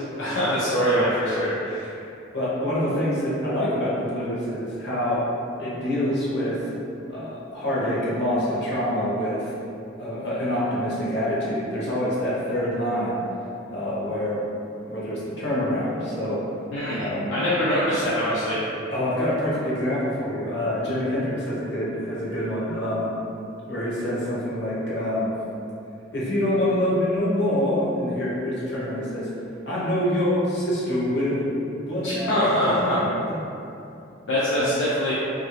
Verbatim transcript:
The story when I first heard it. But one of the things that I like about the blues is how it deals with uh, heartache and loss and trauma with a, a, an optimistic attitude. There's always that third line uh, where where there's the turnaround. So, Mm, um, I never noticed that, honestly. oh, I've got a perfect example for you. Uh, Jimi Hendrix has a good has a good one um, where he says something like, um, "If you don't want to love me no more," and here here's the turnaround. He says, "I know your sister will." What? That's that's definitely